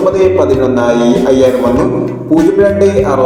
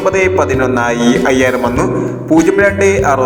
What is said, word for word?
ഒമ്പത് പതിനൊന്ന് അയ്യായിരം വന്നു. പൂജ്യം രണ്ട്